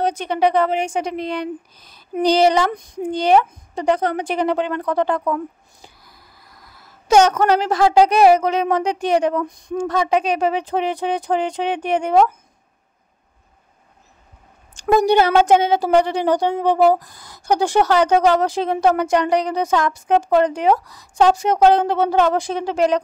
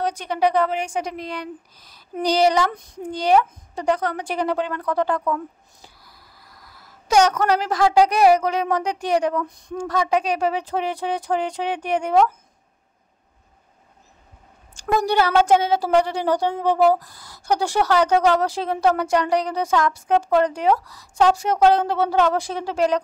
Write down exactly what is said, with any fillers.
চিকেনটাকে আবার এই সাইডে নিয়ে নিয়ে এলাম নিয়ে তো দেখো আমার চিকেনের পরিমাণ কতটা কম। তো এখন আমি ভাতটাকে এগুলির মধ্যে দিয়ে দেবো, ভাতটাকে এভাবে ছড়িয়ে ছড়িয়ে ছড়িয়ে ছড়িয়ে দিয়ে দেবো। বন্ধুরা আমার চ্যানেলে তোমরা যদি নতুন সদস্য হয়ে থাকো অবশ্যই কিন্তু আমার চ্যানেলটাকে কিন্তু সাবস্ক্রাইব করে দিও। সাবস্ক্রাইব করে কিন্তু বন্ধুরা অবশ্যই কিন্তু বেল